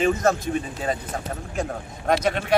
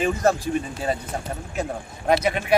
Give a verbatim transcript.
एवढीच आमची विनंती आहे राज्य सरकारला, केंद्राला. राज्याकडे